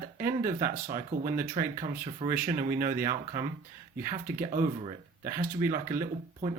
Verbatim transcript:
At the end of that cycle, when the trade comes to fruition and we know the outcome, you have to get over it. There has to be like a little point